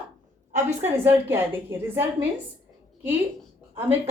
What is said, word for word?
अब इसका रिजल्ट क्या है, देखिए रिजल्ट मीन्स कि हमें